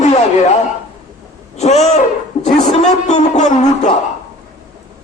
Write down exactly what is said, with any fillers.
दिया गया जो जिसने तुमको लूटा,